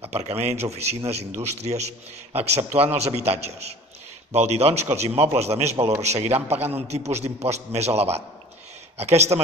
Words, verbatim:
aparcaments, oficines, indústries, exceptuant els habitatges. Vol dir, doncs, que els immobles de més valor seguiran pagant un tipus d'impost més elevat. Aquesta